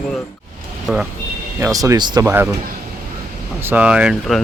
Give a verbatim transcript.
बघा हे असं दिसतं बाहेरून, असा एंट्रन्स